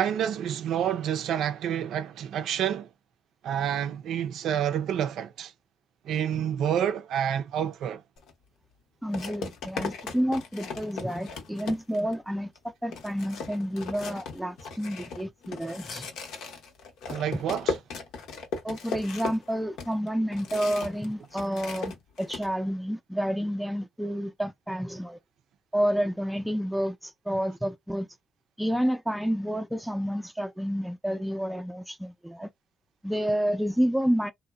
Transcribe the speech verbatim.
Kindness is not just an active act, action, and it's a ripple effect in word and outward. Absolutely. And speaking of ripples, right, even small unexpected kindness can give a lasting legacy, right? Like what? Or for example, someone mentoring uh, a child means guiding them through tough times now, or uh, donating books, clothes, or foods. Even a kind word to someone struggling mentally or emotionally, right? The receiver might